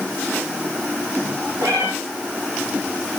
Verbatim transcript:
(no speech)